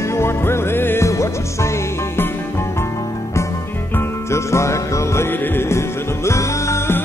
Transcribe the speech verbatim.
You weren't really what you say, just like the ladies in the moon.